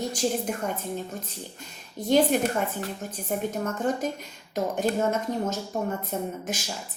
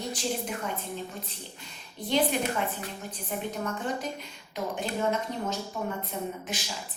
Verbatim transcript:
и через дыхательные пути. Если дыхательные пути забиты мокротой, то ребенок не может полноценно дышать.